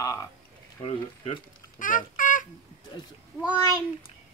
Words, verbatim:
What is it? Good or bad? It's lime.